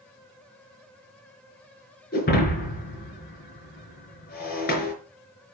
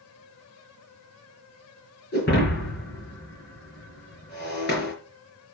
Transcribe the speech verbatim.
(no speech)